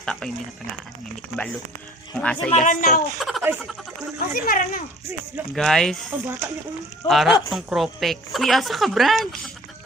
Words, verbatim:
Tapos hindi napagaan, hindi kabalo. Kung asa igas ko. Kasi maranaw. Guys, arak tong Cropex. Uy, asa ka branch?